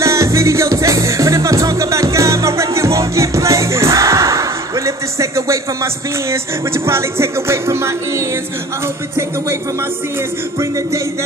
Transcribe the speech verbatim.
videotape. But if I talk about God, my record won't get played. Well, if this take away from my spins, which will probably take away from my ends, I hope it take away from my sins. Bring the day that